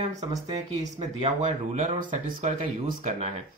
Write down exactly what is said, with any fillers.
हम समझते हैं कि इसमें दिया हुआ है रूलर और सेट स्क्वायर का यूज करना है।